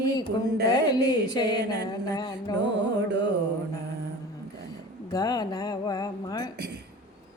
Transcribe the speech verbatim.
ಕುಂಡಲಿ ಶಯನನ ನೋಡೋಣ ಗಾನವ ಮಾ